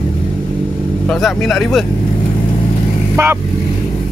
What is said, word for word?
Sekejap, Mi nak reverse. Pap.